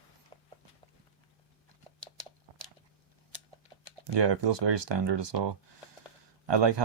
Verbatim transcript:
Yeah, it feels very standard as well. I like how